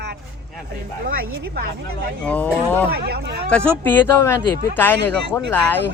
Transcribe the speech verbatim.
ร้อยยี่สิบบาทนี่จังได๋โอ้กระซุบปีตัวแม่นสิพี่ไก่นี่ก็คนหลาย